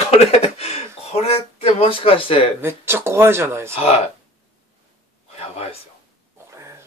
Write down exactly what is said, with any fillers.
これこれってもしかしてめっちゃ怖いじゃないですか。はい、やばいですよ。これ